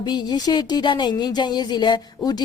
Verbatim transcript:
ပြီးရေရှည်တည်တဲ့ငြိမ်းချမ်းရေးစီလဲဦး